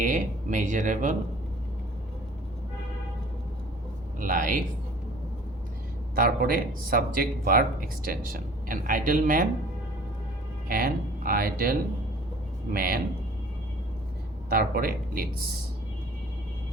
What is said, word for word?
A measurable life, তারপরে subject verb extension. An idle man, an idle man, তারপরে leads.